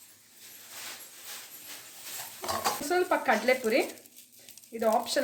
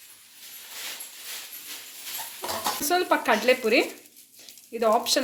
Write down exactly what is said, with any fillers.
ಸ್ವಲ್ಪ ಕಡಲೆಪುರಿ, ಇದು ಆಪ್ಷನ್.